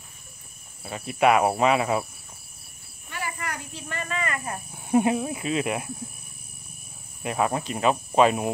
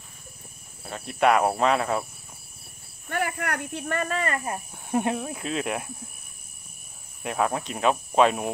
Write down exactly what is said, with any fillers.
แล้วก็กีตาร์ออกมาแล้วครับมาแล้วค่ะพิพิธมาหน้าค่ะคือแท้ได้พักมากินกับกล้วยหนู